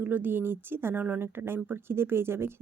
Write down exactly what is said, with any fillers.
এগুলো দিয়ে নিচ্ছি, তা নাহলে অনেকটা টাইম পর খিদে পেয়ে যাবে।